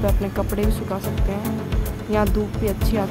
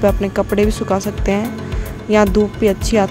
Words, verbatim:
पे अपने कपड़े भी सुखा सकते हैं। यहाँ धूप भी अच्छी आती है।